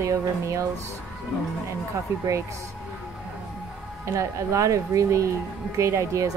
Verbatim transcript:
over meals and, and coffee breaks, um, and a, a lot of really great ideas.